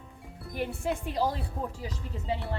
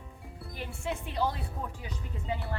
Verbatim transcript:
He insisted all his courtiers speak as many languages